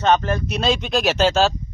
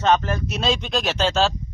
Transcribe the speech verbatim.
आपल्याला तीनही पिकं घेता येतात.